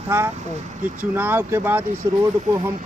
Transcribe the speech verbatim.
था कि चुनाव के बाद इस रोड को हम